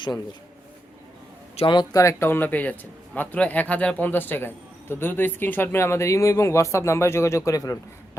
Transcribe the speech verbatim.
সুন্দর চমৎকার একটা ওড়না পেয়ে যাচ্ছেন মাত্র এক হাজার পঞ্চাশ টাকায়। তো দ্রুত স্ক্রিনশট মেরে আমাদের ইমো এবং হোয়াটসঅ্যাপ নাম্বারে যোগাযোগ করে ফেলুন।